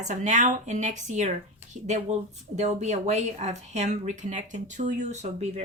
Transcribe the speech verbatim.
As of now and next year, he, there will there will be a way of him reconnecting to you. So be very